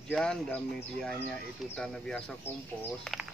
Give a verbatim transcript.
hujan dan medianya itu tanah biasa kompos,